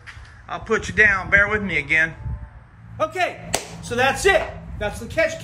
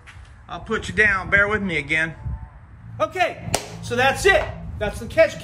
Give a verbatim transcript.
I'll put you down. Bear with me again. Okay, so that's it. That's the catch.